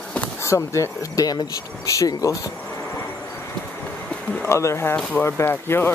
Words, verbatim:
some da damaged shingles. The other half of our backyard.